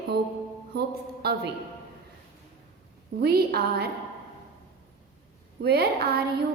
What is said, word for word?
hope, hopes away. We are, where are you